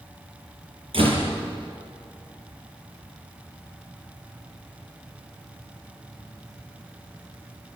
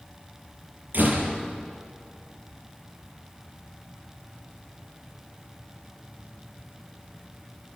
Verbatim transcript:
(no speech)